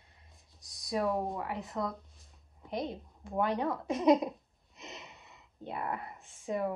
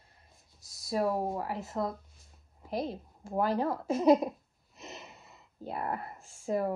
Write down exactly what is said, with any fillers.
So I thought, hey, why not? Yeah, so